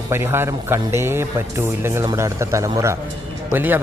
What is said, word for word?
പരിഹാരം കണ്ടേ പറ്റൂ, ഇല്ലെങ്കിൽ നമ്മുടെ അടുത്ത തലമുറ വലിയ